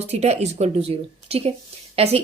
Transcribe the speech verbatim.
Theta is equal to zero. ठीक है, ऐसे